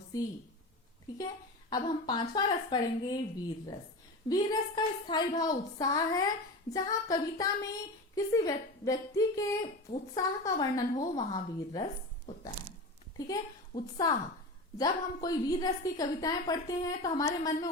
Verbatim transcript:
सी। ठीक है, अब हम पांचवा रस पढ़ेंगे वीर रस। वीर रस का स्थायी भाव उत्साह है। जहां कविता में किसी व्यक्ति के उत्साह का वर्णन हो वहां वीर रस होता है। ठीक है, उत्साह, जब हम कोई वीर रस की कविताएं पढ़ते हैं तो हमारे मन में